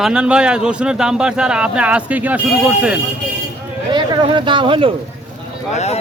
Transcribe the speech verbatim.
হান্নান ভাই, আজ রসুনের দাম বাড়ছে আর আপনি আজকেই কেনা শুরু করছেন? এই একটা রসুনের দাম হলো